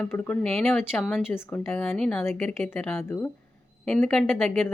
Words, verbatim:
ఇప్పుడు కూడా నేనే వచ్చి అమ్మని చూసుకుంటా కానీ నా దగ్గరికి అయితే రాదు. ఎందుకంటే దగ్గర